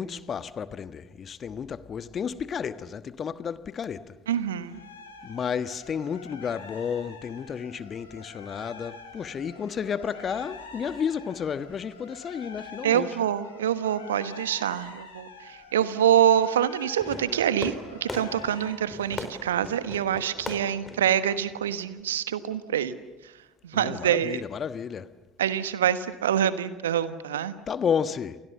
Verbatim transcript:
muito espaço para aprender. Isso tem muita coisa. Tem os picaretas, né? Tem que tomar cuidado com picareta. Uhum. Mas tem muito lugar bom, tem muita gente bem intencionada. Poxa, e quando você vier para cá, me avisa quando você vai vir pra gente poder sair, né? Finalmente. Eu vou, eu vou, pode deixar. Eu vou, falando nisso, eu vou ter que ir ali, que estão tocando o interfone aqui de casa, e eu acho que é a entrega de coisinhas que eu comprei. Mas hum, maravilha, é, maravilha. A gente vai se falando então, tá? Tá bom, Cí.